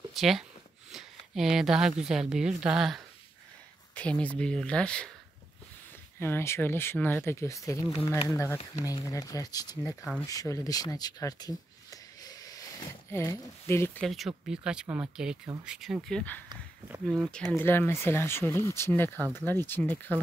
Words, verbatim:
e, daha güzel büyür, daha temiz büyürler. Hemen şöyle şunları da göstereyim. Bunların da bakın meyveler gerçi içinde kalmış. Şöyle dışına çıkartayım. E, delikleri çok büyük açmamak gerekiyormuş. Çünkü kendiler mesela şöyle içinde kaldılar. İçinde kalın